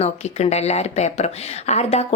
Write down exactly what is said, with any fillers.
നോക്കിക്കണ്ട എല്ലാവരും പേപ്പറും ആർദാ